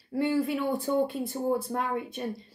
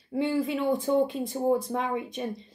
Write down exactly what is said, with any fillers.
moving or talking towards marriage. And